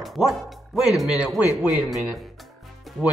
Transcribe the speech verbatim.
What? Wait a minute, wait, wait a minute.